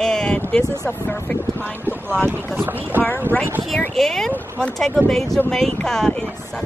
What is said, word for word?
And this is a perfect time to vlog because we are right here in Montego Bay, Jamaica. It is such